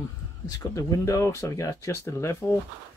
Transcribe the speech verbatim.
It's got the window, so we can adjust the level.